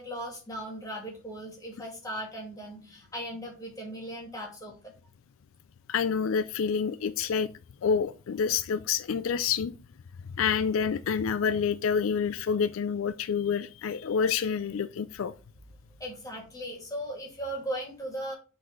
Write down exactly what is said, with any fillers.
lost down rabbit holes if I start and then I end up with a million tabs open. I know that feeling. It's like, oh, this looks interesting. And then an hour later, you will forgotten what you were I- originally looking for. Exactly. So if you're going to the